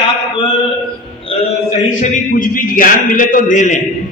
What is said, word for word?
आप कहीं से भी कुछ भी ज्ञान मिले तो ले लें।